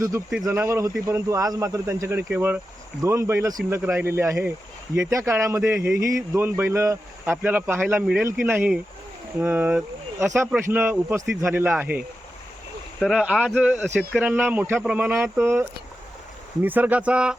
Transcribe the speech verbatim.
दुभती जनावर होती, परंतु आज मात्र त्यांच्याकडे केवळ दोन बैल शिल्लक राहिलेले आहे। येत्या काळामध्ये हेही दोन बैल आपल्याला पाहायला मिळेल की नाही असा प्रश्न उपस्थित झालेला आहे। तर आज शेतकऱ्यांना मोठ्या प्रमाणात निसर्गाचा